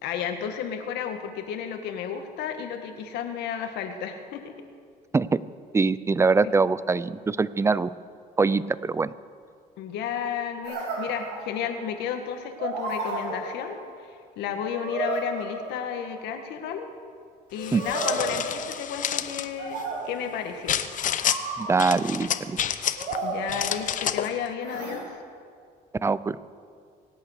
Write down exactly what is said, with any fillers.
Ah, ya, entonces mejor aún, porque tiene lo que me gusta y lo que quizás me haga falta. Sí, sí, la verdad te va a gustar. Incluso el final, uf, joyita, pero bueno. Ya, Luis, mira, genial, me quedo entonces con tu recomendación. La voy a unir ahora a mi lista de Crunchyroll. Y nada, cuando la empiece te cuento qué, qué me pareció. Dale, listo, listo. Ya, Luis, que te vaya bien, adiós. Chao, pues.